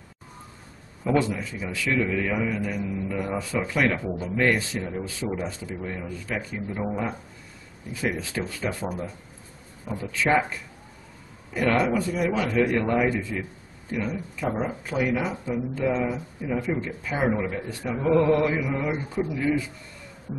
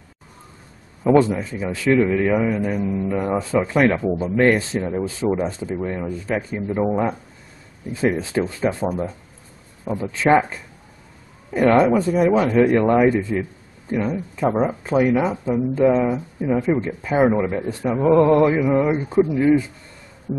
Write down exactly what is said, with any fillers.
I wasn't actually going to shoot a video, and then uh, I sort of cleaned up all my mess. You know, there was sawdust everywhere, and I just vacuumed and all that. You can see there's still stuff on the on the chuck. You know, once again, it won't hurt your lathe if you, you know, cover up, clean up, and uh, you know, people get paranoid about this stuff. Oh, you know, you couldn't use